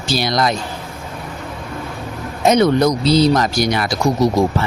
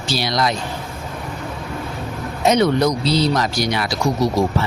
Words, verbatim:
ပြင်လိုက်အဲ့လိုလုပ်ပြီးမှပညာတစ်ခုခုကို